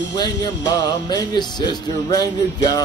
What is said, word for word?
When your mom and your sister and your job